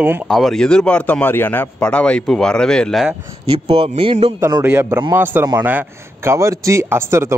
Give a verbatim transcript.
அவர் எதிர்பார்த்த மாதிரியான பட வாய்ப்பு வரவே இல்லை. இப்போ மீண்டும் தன்னுடைய பிரம்மாஸ்திரமான கவர்ச்சி அஸ்திரத்தை